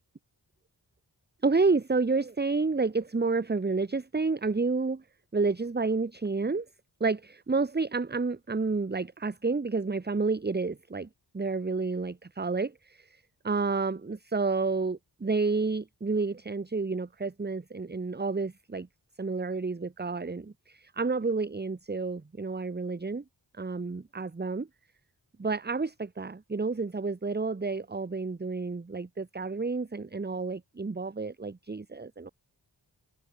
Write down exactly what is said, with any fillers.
Okay, so you're saying like it's more of a religious thing. Are you religious by any chance? Like mostly I'm I'm I'm like asking because my family it is like they're really like Catholic. Um so they really tend to, you know, Christmas and, and all this like similarities with God, and I'm not really into, you know, our religion um as them. But I respect that, you know, since I was little, they all been doing like these gatherings and, and all like involve it like Jesus and